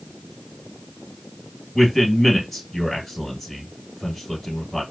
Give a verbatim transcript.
"Within minutes, Your Excellency," von Schlichten replied.